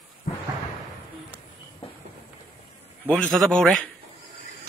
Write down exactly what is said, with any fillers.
몸 좀 찾아봐 오래.